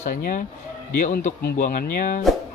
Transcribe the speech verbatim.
Biasanya dia untuk pembuangannya